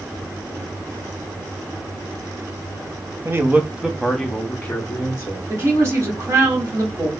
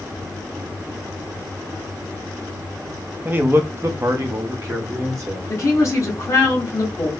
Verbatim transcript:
And he looked the party over carefully and said, "The king receives a crown from the Pope